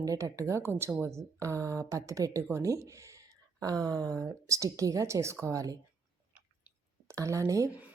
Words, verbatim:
ఉండేటట్టుగా కొంచెం పత్తి పెట్టుకొని స్టిక్కీగా చేసుకోవాలి. అలానే